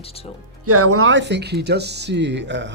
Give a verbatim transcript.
at all? Yeah, well, I think he does see uh,